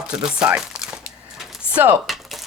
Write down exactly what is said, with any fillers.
to the side. So